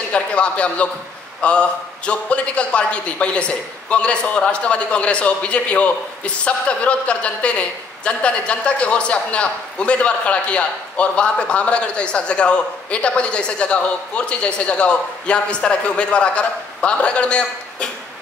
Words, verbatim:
करके वहाँ पे हम लोग जो पॉलिटिकल पार्टी थी पहले से, कांग्रेस हो, राष्ट्रवादी कांग्रेस हो, बीजेपी हो, इस सब का विरोध कर जनता ने जनता ने जनता के ओर से अपना उम्मीदवार खड़ा किया। और वहाँ पे भामरागढ़ जैसा जगह हो, एटापल्ली जैसे जगह हो, कोरची जैसे जगह हो, यहाँ पे इस तरह के उम्मीदवार आकर भामरागढ़ में